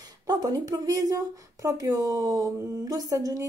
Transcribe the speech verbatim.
Dopo all'improvviso, proprio due stagioni